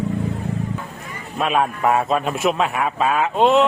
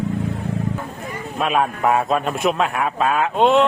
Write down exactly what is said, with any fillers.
มาลานปลาก่อนท่านผู้ชมมาหาปลาโอ้